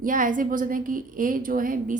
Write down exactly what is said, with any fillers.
या ऐसे बोल सकते हैं कि ए जो है बी